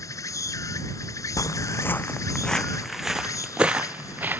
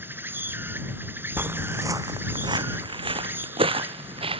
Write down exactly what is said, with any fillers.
(no speech)